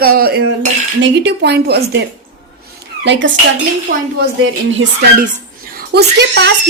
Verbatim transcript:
uh, uh, like negative point was there, like a struggling point was there in his studies. उसके पास